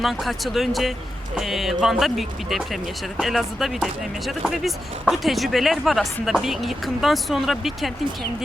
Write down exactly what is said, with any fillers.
Bundan kaç yıl önce e, Van'da büyük bir deprem yaşadık, Elazığ'da bir deprem yaşadık ve biz bu tecrübeler var aslında. Bir yıkımdan sonra bir kentin kendi